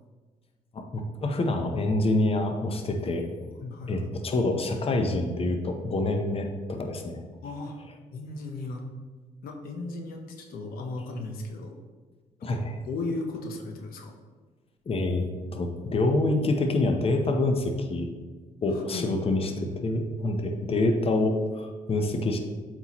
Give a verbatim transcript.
あ、僕は普段エンジニアをしてて、えっと、ちょうど社会人っていうとごねんめとかですね。ああ、エンジニア。な、エンジニアってちょっとあんまわかんないですけど、なんか、はい。どういうことされてるんですか？えっと、領域的にはデータ分析を仕事にしてて、なんでデータを分析し